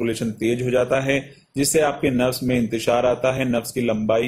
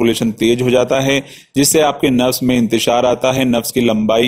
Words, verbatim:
circulation तेज हो जाता है, जिससे आपके नर्व्स में इंतशार आता है, नर्व्स की लंबाई